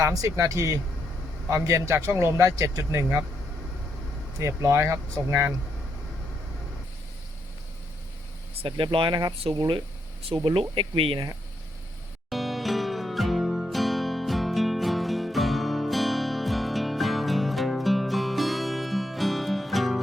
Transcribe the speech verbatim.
สามสิบนาทีความเย็นจากช่องลมได้ เจ็ดจุดหนึ่ง ครับเรียบร้อยครับส่งงานเสร็จเรียบร้อยนะครับ Subaru Subaru เอ็กซ์ วี นะฮะ